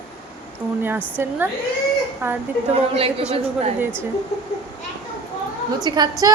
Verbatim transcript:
তো উনি আসছেন না, আর দীপ্ত বাবু খেতে শুরু করে দিয়েছে। লুচি খাচ্ছ?